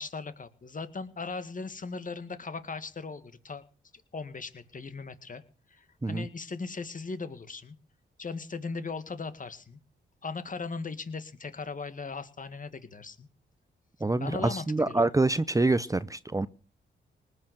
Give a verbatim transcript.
ağaçlarla kaplı. Zaten arazilerin sınırlarında kavak ağaçları olur. Ta on beş metre, yirmi metre. Hı Hani hı. istediğin sessizliği de bulursun. Can istediğinde bir olta da atarsın. Ana karanın da içindesin. Tek arabayla hastanene de gidersin. Olabilir. Bana daha Aslında mantıklı geliyor. arkadaşım şeyi göstermişti. On,